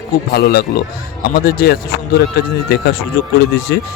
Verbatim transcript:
খুব ভালো লাগলো। আমাদের যে এত সুন্দর একটা জিনিস দেখার সুযোগ করে দিয়েছে